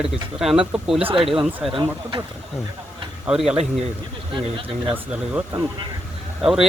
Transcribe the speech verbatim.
ಹಿಡ್ಕಿರ್ತಾರೆ ಅನ್ನೋದಕ್ಕೆ ಪೊಲೀಸ್ ಗಾಡಿ ಒಂದು ಸೈರನ್ ಮಾಡ್ಕೊಂಡು ಬರ್ತಾರೆ ಅವರಿಗೆಲ್ಲ ಹಿಂಗೆ ಇದೆ ಹಿಂಗೆ ಐತ್ರಿ ಹಿಂಗೆ ಹಸ್ದಲ್ಲ ಇವತ್ತು ಅವ್ರು